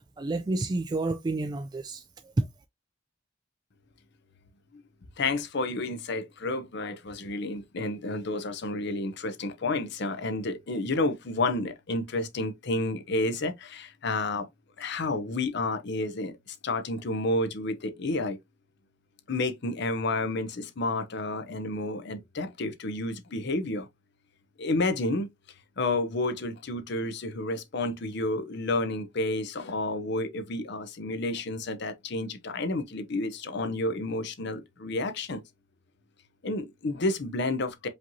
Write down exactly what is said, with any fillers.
Uh, let me see your opinion on this. Thanks for your insight, bro. Uh, It was really, in- and uh, those are some really interesting points. Uh, and uh, you know, one interesting thing is uh, how V R is uh, starting to merge with the A I, making environments smarter and more adaptive to user behavior. Imagine uh, virtual tutors who respond to your learning pace, or V R simulations that change dynamically based on your emotional reactions. And this blend of